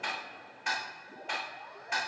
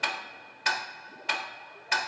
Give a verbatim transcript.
(no speech)